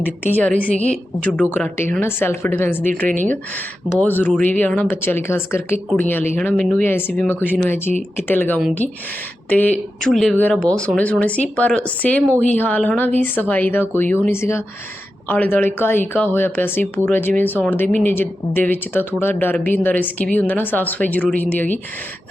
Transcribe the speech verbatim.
ਦਿੱਤੀ ਜਾ ਰਹੀ ਸੀਗੀ ਜੂਡੋ ਕਰਾਟੇ ਹੈ ਨਾ, ਸੈਲਫ ਡਿਫੈਂਸ ਦੀ ਟ੍ਰੇਨਿੰਗ ਬਹੁਤ ਜ਼ਰੂਰੀ ਵੀ ਆ ਹੈ ਨਾ ਬੱਚਿਆਂ ਲਈ, ਖਾਸ ਕਰਕੇ ਕੁੜੀਆਂ ਲਈ ਹੈ ਨਾ। ਮੈਨੂੰ ਵੀ ਐਂ ਸੀ ਵੀ ਮੈਂ ਖੁਸ਼ੀ ਨੂੰ ਇਹ ਜੀ ਕਿਤੇ ਲਗਾਊਂਗੀ, ਅਤੇ ਝੂਲੇ ਵਗੈਰਾ ਬਹੁਤ ਸੋਹਣੇ ਸੋਹਣੇ ਸੀ, ਪਰ ਸੇਮ ਉਹੀ ਹਾਲ ਹੈ ਨਾ ਵੀ ਸਫਾਈ ਦਾ ਕੋਈ ਉਹ ਨਹੀਂ ਸੀਗਾ। ਆਲੇ ਦੁਆਲੇ ਘਾਹ ਹੀ ਘਾਹ ਹੋਇਆ ਪਿਆ ਸੀ ਪੂਰਾ, ਜਿਵੇਂ ਸਾਉਣ ਦੇ ਮਹੀਨੇ ਜ ਦੇ ਵਿੱਚ ਤਾਂ ਥੋੜ੍ਹਾ ਡਰ ਵੀ ਹੁੰਦਾ, ਰਿਸਕੀ ਵੀ ਹੁੰਦਾ ਨਾ, ਸਾਫ਼ ਸਫਾਈ ਜ਼ਰੂਰੀ ਹੁੰਦੀ ਹੈਗੀ।